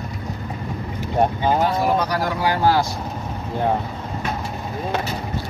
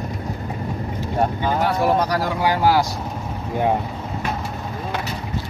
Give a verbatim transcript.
Ya. Ini mas kalau makan orang lain mas. Ya.